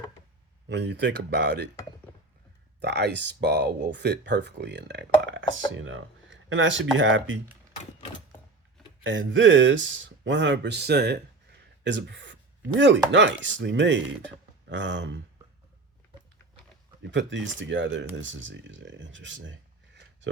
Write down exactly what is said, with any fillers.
when you think about it, the ice ball will fit perfectly in that glass, you know, and I should be happy. And this one hundred percent is a really nicely made. Um, you put these together, and this is easy, interesting.